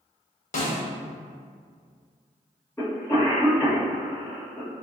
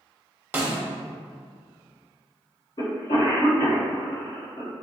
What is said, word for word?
(no speech)